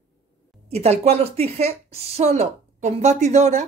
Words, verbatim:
Y tal cual os dije, solo con batidora